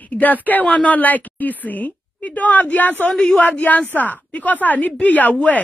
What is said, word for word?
Does K one not like this thing? We don't have the answer, only you have the answer. Because I need be your way.